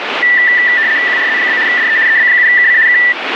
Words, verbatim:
(no speech)